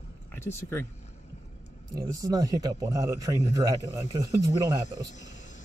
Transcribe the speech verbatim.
I disagree. Yeah, this is not a hiccup on how to train your dragon, man, because we don't have those.